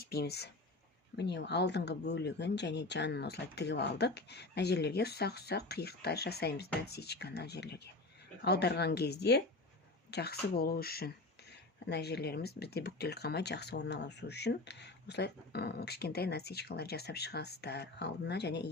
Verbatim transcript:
жетпейміз. Міне алдыңғы бөлігін және жанын осылай тігіп алдық. Мына жерлерге ұсақ-ұсақ қиықтар жасаймыз насечканы жерлерге. Аударған кезде жақсы болу үшін. Мына жерлеріміз бізде бүктеліп қалмай жақсы орналасу үшін осылай кішкентай насечкалар жасап шығасыздар алдына және